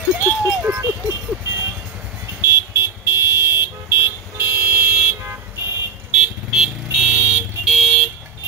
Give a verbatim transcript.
(no speech)